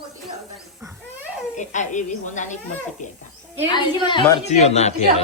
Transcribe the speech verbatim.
એવી હોનાની મરચી પેગા મરચીઓ ના ફેર